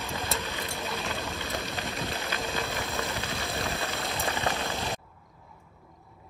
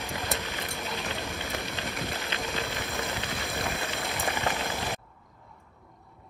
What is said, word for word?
(no speech)